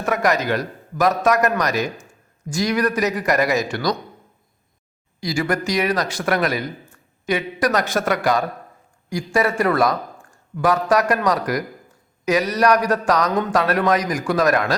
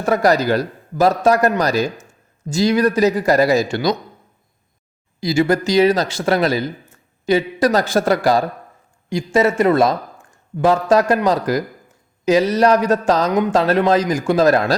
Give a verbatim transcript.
നക്ഷത്രക്കാരികൾ ഭർത്താക്കന്മാരെ ജീവിതത്തിലേക്ക് കരകയറ്റുന്നു. ഇരുപത്തിയേഴ് നക്ഷത്രങ്ങളിൽ എട്ട് നക്ഷത്രക്കാർ ഇത്തരത്തിലുള്ള ഭർത്താക്കന്മാർക്ക് എല്ലാവിധ താങ്ങും തണലുമായി നിൽക്കുന്നവരാണ്.